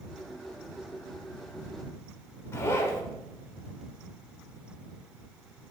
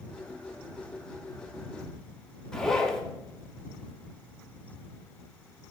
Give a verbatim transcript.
(no speech)